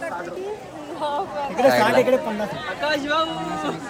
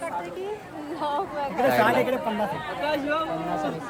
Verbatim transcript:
इकडे साठ इकडे पन्नास.